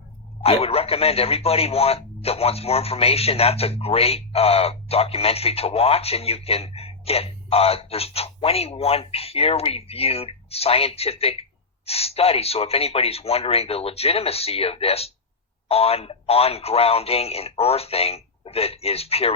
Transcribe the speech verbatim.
I would recommend everybody want that wants more information. That's a great uh, documentary to watch, and you can get uh, there's twenty-one peer-reviewed scientific studies. So if anybody's wondering the legitimacy of this on on grounding and earthing that is peer